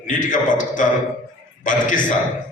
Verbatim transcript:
నీట్గా బతుకుతారు, బతికిస్తారు.